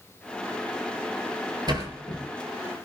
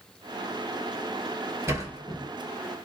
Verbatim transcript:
(no speech)